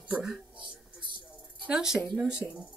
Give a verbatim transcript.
Lo sé, lo sé.